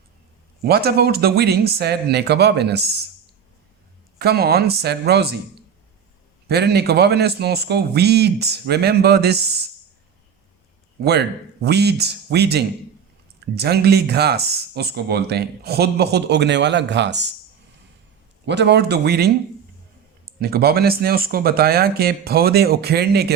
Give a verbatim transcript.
What about the wedding, said Nicobarbanus. Come on, said Rosie. Pero Nicobarbanus nosko weed. Remember this word, weed, weeding. जंगली घास उसको बोलते हैं, खुद ब खुद उगने वाला घास. What about the weeding? Nicobarbanus ने उसको बताया कि पौधे उखेड़ने के